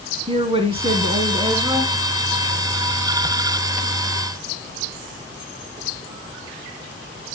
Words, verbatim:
hear what he said to old Ezra?